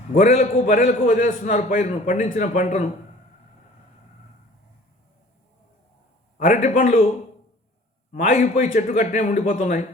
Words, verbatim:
గొర్రెలకు బర్రెలకు వదిలేస్తున్నారు పైరును, పండించిన పంటను. అరటి పండ్లు మాగిపోయి చెట్టు కట్టనే ఉండిపోతున్నాయి.